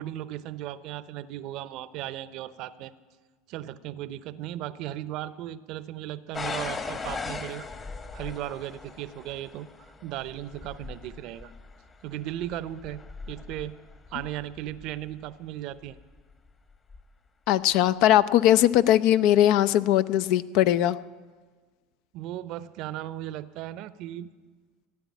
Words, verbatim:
Location जो आपके यहाँ से नजदीक होगा हम वहाँ पे आ जाएंगे और साथ में चल सकते हैं, कोई दिक्कत नहीं। बाकी हरिद्वार तो एक तरह से मुझे लगता है मेरा और आपका पास में पड़ेगा। हरिद्वार हो गया, ऋषिकेश हो गया, ये तो दार्जिलिंग से काफ़ी नज़दीक रहेगा क्योंकि दिल्ली का रूट है। इस पे आने जाने के लिए ट्रेनें भी काफ़ी मिल जाती हैं। अच्छा, पर आपको कैसे पता कि ये मेरे यहाँ से बहुत नज़दीक पड़ेगा? वो बस क्या नाम है, मुझे लगता है ना कि